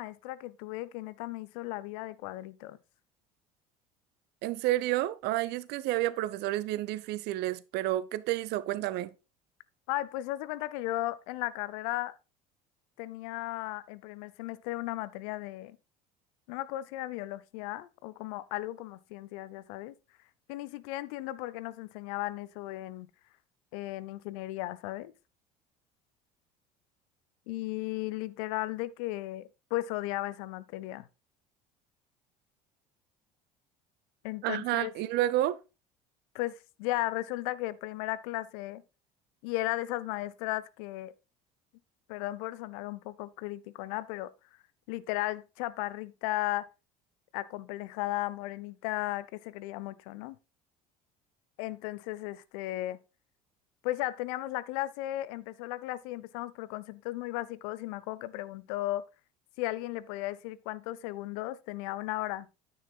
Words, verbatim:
maestra que tuve que neta me hizo la vida de cuadritos. ¿En serio? Ay, es que sí había profesores bien difíciles, pero ¿qué te hizo? Cuéntame. Ay, pues se hace cuenta que yo en la carrera tenía en primer semestre una materia de, no me acuerdo si era biología o como algo como ciencias, ya sabes, que ni siquiera entiendo por qué nos enseñaban eso en, en ingeniería, ¿sabes? Y literal de que pues odiaba esa materia. Ajá, Entonces, y luego, pues ya resulta que primera clase y era de esas maestras que, perdón por sonar un poco crítico, ¿no? Pero literal chaparrita, acomplejada, morenita, que se creía mucho, ¿no? Entonces, este, pues ya teníamos la clase, empezó la clase y empezamos por conceptos muy básicos y me acuerdo que preguntó si alguien le podía decir cuántos segundos tenía una hora.